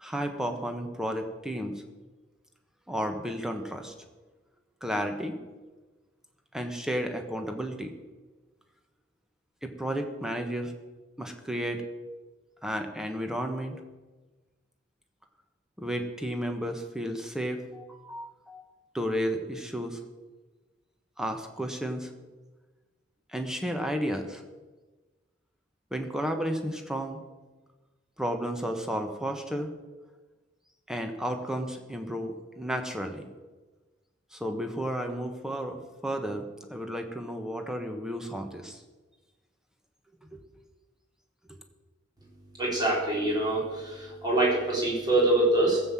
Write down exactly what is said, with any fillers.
High performing project teams are built on trust, clarity, and shared accountability. A project manager must create an environment where team members feel safe to raise issues, ask questions, and share ideas. When collaboration is strong, problems are solved faster and outcomes improve naturally. So, before I move for, further, I would like to know what are your views on this? Exactly, you know, I would like to proceed further with this.